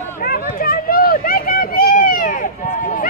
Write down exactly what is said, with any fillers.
Bravo Gianlu, dai Gabi!